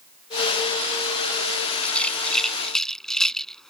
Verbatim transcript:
(no speech)